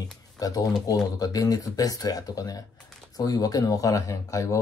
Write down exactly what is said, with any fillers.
がどうのこうのとか、電熱ベストやとかね、そういうわけのわからへん会話を